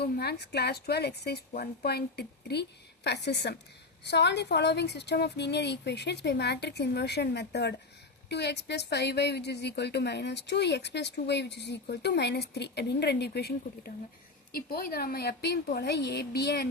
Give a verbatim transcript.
Max class twelve exercise one point three fascism. Solve the following system of linear equations by matrix inversion method. two x plus five y which is equal to minus two, x plus two y which is equal to minus three அப்படின்ற ரெண்டு equation கொடுத்துட்டாங்க. இப்போ இத நம்ம எப்பவும் போல a b and